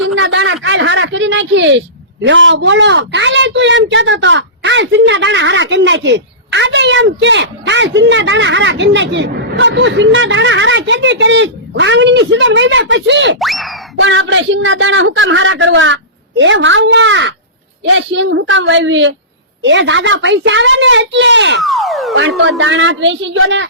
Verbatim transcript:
સિંગના દાણા કાલ હારા કરી નાખીશ. લ્યો બોલો, કાલે તું એમ કેતો તો કાલ સિંગના દાણા હારા કરી નાખીશ, આજે એમ કે કાલ સિંગના દાણા હારા કરી નાખીશ. તો તું સિંગના દાણા હારા કેદી કરીશ? વાવણીની સીઝન વહી જાય પછી. પણ આપણે સિંગના દાણા હું કામ હારા કરવા? એ વાવવા, એ સિંગ હું કામ વાવી? એ દાદા પૈસા આવે ને એટલે. પણ તો દાણા વેચી ગયો ને